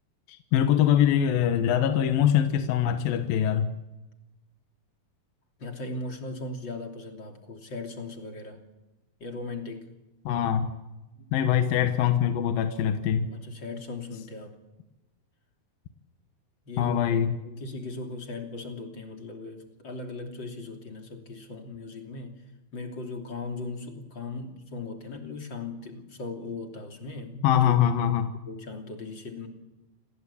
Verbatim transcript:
मेरे को तो कभी ज़्यादा तो इमोशंस के सॉन्ग अच्छे लगते हैं यार। अच्छा, इमोशनल सॉन्ग्स ज़्यादा पसंद है आपको, सैड सॉन्ग्स वगैरह या रोमांटिक? हाँ। नहीं भाई, सैड सॉन्ग्स मेरे को बहुत अच्छे लगते हैं। अच्छा, सैड सॉन्ग सुनते हैं आप। ये हाँ भाई। किसी किसी को सैड पसंद होते हैं, मतलब अलग अलग चॉइसेस होती है ना सबकी सॉन्ग म्यूजिक में। मेरे को जो काम जो काम सॉन्ग होते हैं ना, बिल्कुल शांति सब वो होता है उसमें, हाँ हाँ हाँ हाँ हाँ। बहुत शांत होती है, जैसे